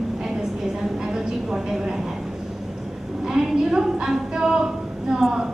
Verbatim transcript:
at this place, and I will keep whatever I have. And you know, after uh,